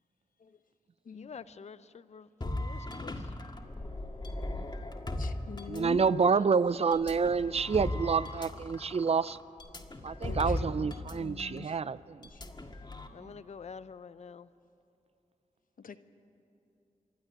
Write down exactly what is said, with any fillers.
You actually registered for the voice. And I know Barbara was on there, and she had to log back in. She lost. I think I was the only friend she had. I think. I'm gonna go add her right now. I'll take.